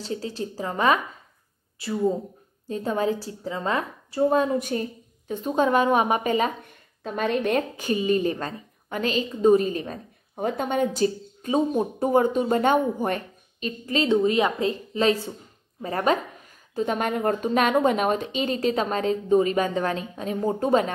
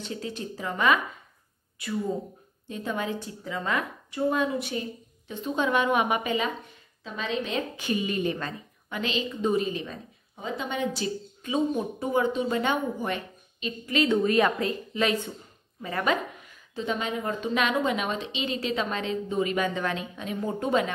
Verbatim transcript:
છે તે ચિત્રમાં જુઓ, જે તમારે ચિત્રમાં જોવાનું છે. તો શું કરવાનું, આમાં પહેલાં તમારે બે ખીલ્લી લેવાની અને એક દોરી લેવાની. હવે તમારે જેટલું મોટું વર્તુળ બનાવવું હોય એટલી દોરી આપણે લઈશું, બરાબર. તો તમારે વર્તુળ નાનું બનાવવું હોય તો એ રીતે તમારે દોરી બાંધવાની, અને મોટું બનાવવું